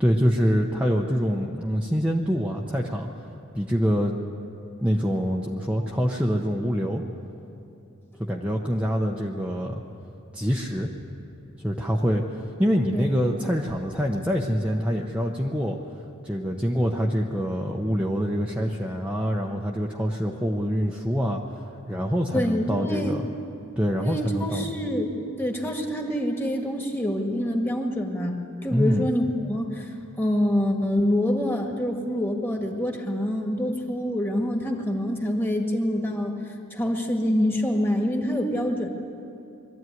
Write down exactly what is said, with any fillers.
对，就是它有这种嗯新鲜度啊，菜场比这个那种怎么说，超市的这种物流，就感觉要更加的这个及时，就是它会，因为你那对个菜市场的菜你再新鲜，它也是要经过这个经过它这个物流的这个筛选啊，然后它这个超市货物的运输啊，然后才对，能到这个，因为对，然后因为超才能到，市，对，超市它对于这些东西有一定的标准嘛，就比如说你可嗯能，嗯、萝卜就是胡萝卜得多长多粗，然后它可能才会进入到超市进行售卖，因为它有标准。